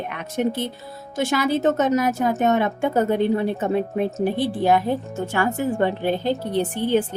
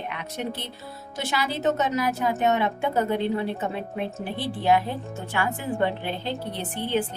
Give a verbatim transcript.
action की, तो शादी तो करना चाहते हैं और अब तक अगर इन्होंने कमिटमेंट नहीं दिया है तो चांसेस बढ़ रहे हैं कि ये सीरियसली